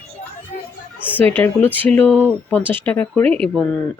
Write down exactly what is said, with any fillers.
সোয়েটারগুলো ছিল পঞ্চাশ টাকা করে এবং